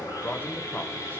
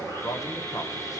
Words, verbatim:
robbing the prophets.